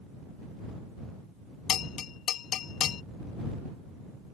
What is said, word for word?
(no speech)